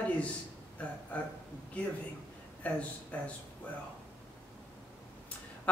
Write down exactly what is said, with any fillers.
is uh, uh, giving as, as well.